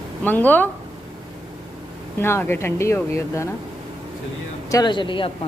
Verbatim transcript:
ਮੰਗੋ ਨਹਾ ਕੇ ਠੰਡੀ ਹੋ ਗਈ ਉਦਾਂ ਨਾ। ਚਲੋ ਚਲੀਏ ਆਪਾਂ।